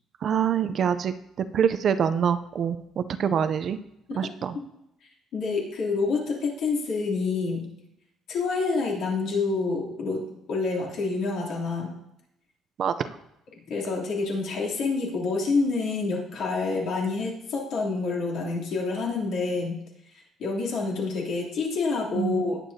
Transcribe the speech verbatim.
아, 이게 아직 넷플릭스에도 안 나왔고, 어떻게 봐야 되지? 아쉽다. 근데 그 로버트 패틴슨이 트와일라이트 남주로 원래 막 되게 유명하잖아. 맞아. 그래서 되게 좀 잘생기고 멋있는 역할 많이 했었던 걸로 나는 기억을 하는데 여기서는 좀 되게 음, 찌질하고